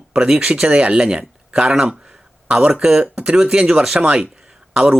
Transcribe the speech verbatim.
പ്രതീക്ഷിച്ചതേ അല്ല ഞാൻ. കാരണം അവർക്ക് പത്തിരുപത്തിയഞ്ച് വർഷമായി അവർ